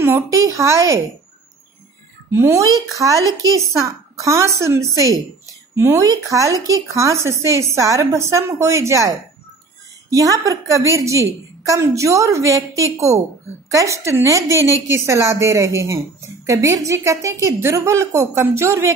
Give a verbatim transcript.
मोटी हाय। मुई खाल की खांस से मुई खाल की खांस से सार भस्म हो जाए। यहाँ पर कबीर जी कमजोर व्यक्ति को कष्ट न देने की सलाह दे रहे हैं। कबीर जी कहते हैं कि दुर्बल को, कमजोर व्यक्ति